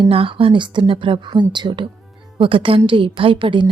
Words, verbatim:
నిన్ను ఆహ్వానిస్తున్న ప్రభువుని చూడు. ఒక తండ్రి భయపడిన